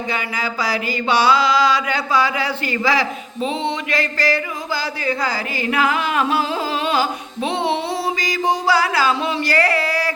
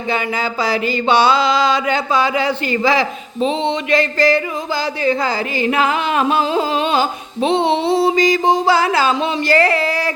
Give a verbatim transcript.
கண பரிவார பரசிவ பூஜை பெறுவது ஹரிநாமோ பூமி புவனமும் ஏ